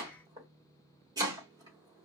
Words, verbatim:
(no speech)